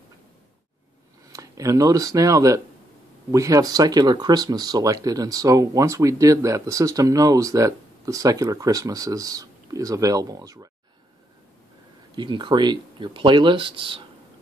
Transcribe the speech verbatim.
And notice now that we have secular Christmas selected, and so once we did that, the system knows that the secular Christmas is, is available as ready. You can create your playlists.